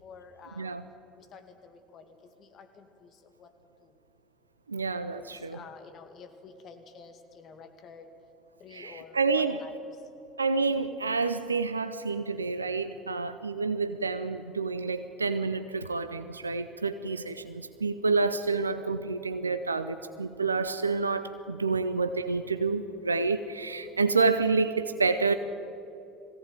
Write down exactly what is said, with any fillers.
before um, yeah. we started the recording because we are confused of what to do. Yeah, that's true. Uh, you know, if we can just, you know, record three or I mean, four times. I mean, as they have seen today, right? Uh, even with them doing like ten minute recordings, right? thirty sessions, people are still not completing their targets. People are still not doing what they need to do, right? And so I feel like it's better